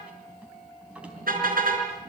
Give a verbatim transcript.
(no speech)